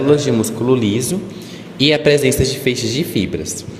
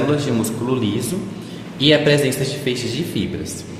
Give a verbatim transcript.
células de músculo liso e a presença de feixes de fibras.